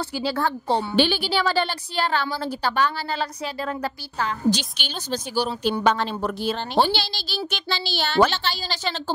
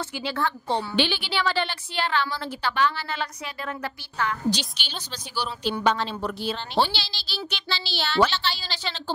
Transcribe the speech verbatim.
gini hagkom. Dili gini madalag siya ramo nang gitabangan na lang siya dirang dapita. ten kilos ba sigurong timbangan ng burgira ni. Unya inigingkit na niya. Wala kayo na siya nag